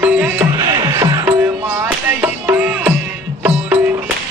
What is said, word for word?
மாலையின்